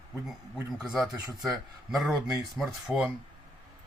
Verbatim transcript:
будемо казати, що це народний смартфон.